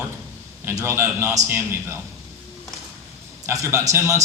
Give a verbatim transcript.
and drilled out of Noscamneyville. After about ten months